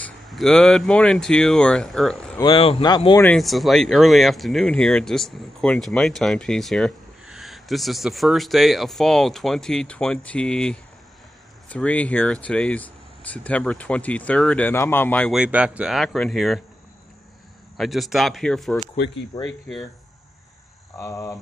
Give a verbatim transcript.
Good morning to you, or, or well, not morning, it's a late, early afternoon here, just according to my timepiece here. This is the first day of fall twenty twenty-three here. Today's September twenty-third, and I'm on my way back to Akron here. I just stopped here for a quickie break here. Um,